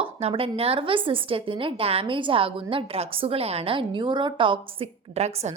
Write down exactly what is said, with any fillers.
നമ്മുടെ നെർവസ് സിസ്റ്റത്തിന് ഡാമേജ് ആകുന്ന ഡ്രഗ്സുകളെയാണ് ന്യൂറോടോക്സിക് ഡ്രഗ്സ് എന്ന്